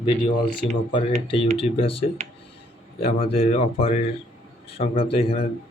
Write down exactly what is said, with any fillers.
video all সিম অফারের একটা YouTube আছে, আমাদের অফারের সংক্রান্ত এখানে